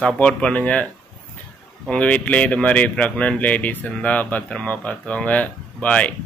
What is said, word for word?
Support பண்ணுங்கள். உங்கள் வீட்டிலே இது மாதிரி ப்ரெக்னென்ட் லேடிஸ் இருந்தால் பத்திரமா பார்த்துக்கோங்க. பாய்.